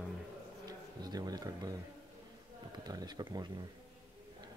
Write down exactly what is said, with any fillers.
сделали как бы, попытались как можно